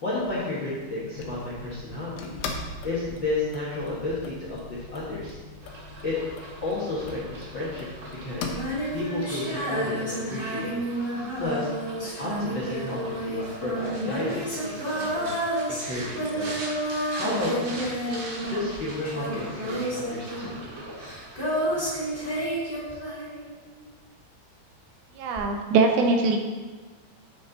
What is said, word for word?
One of my favorite things about my personality is this natural ability to uplift others. It also strengthens friendship because But in people the feel supported and shadows of appreciated. hiding in the Plus, hollows, optimism helps provide guidance, encouraging others. How about you? Does humor help you entertain others too? ghosts can take your place. Yeah, definitely.